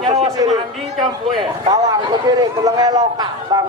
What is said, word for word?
Jawa memahami campur ya. Kawan ke kiri, ke lengelok, Bang.